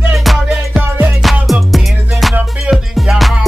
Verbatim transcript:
There you go, there you go, there you go. The pen is in the building, y'all.